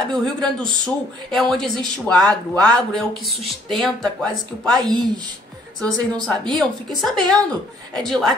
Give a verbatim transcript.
O Rio Grande do Sul é onde existe o agro. O agro é o que sustenta quase que o país. Se vocês não sabiam, fiquem sabendo. É de lá